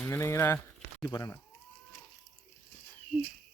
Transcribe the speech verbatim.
ഇങ്ങനെ ഇങ്ങനെ പറയണ